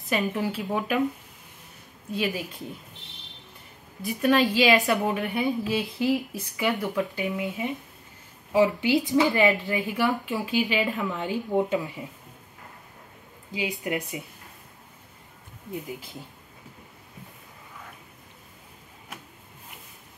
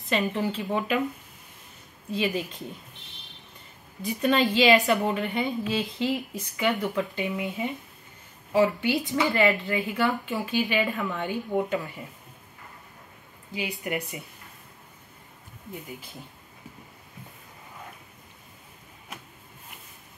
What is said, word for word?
सेंटून की बॉटम, ये देखिए जितना ये ऐसा बॉर्डर है ये ही इसका दुपट्टे में है और बीच में रेड रहेगा क्योंकि रेड हमारी बॉटम है। ये इस तरह से, ये देखिए